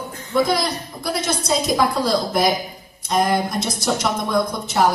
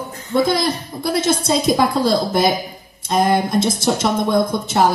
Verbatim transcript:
We're gonna we're gonna just take it back a little bit um, and just touch on the World Club Challenge.